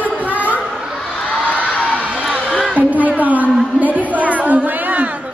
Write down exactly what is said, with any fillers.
เป็นใครก่อน Lady First หรือว่า